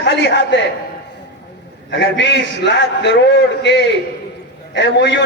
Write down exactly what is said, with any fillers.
खाली हाथ है। अगर बीस लाख करोड़ के एमओयू